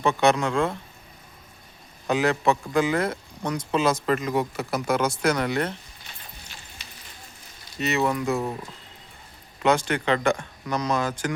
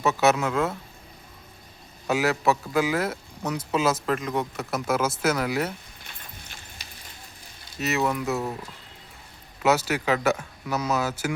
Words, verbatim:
ಪಕ್ಕ ಕಾರ್ನರು ಅಲ್ಲೇ ಪಕ್ಕದಲ್ಲೇ ಮುನ್ಸಿಪಲ್ ಹಾಸ್ಪಿಟ್ಲಿಗೆ ಹೋಗ್ತಕ್ಕಂಥ ರಸ್ತೆಯಲ್ಲಿ ಈ ಒಂದು ಪ್ಲಾಸ್ಟಿಕ್ ಅಡ್ಡ ನಮ್ಮ ಚಿನ್ನ